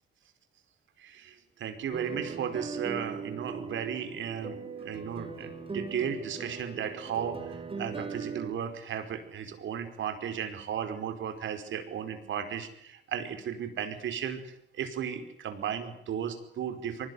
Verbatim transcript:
Thank you very much for this, uh, you know, very, uh, uh, you know, uh, detailed discussion that how uh, the physical work have its own advantage and how remote work has their own advantage, and it will be beneficial if we combine those two different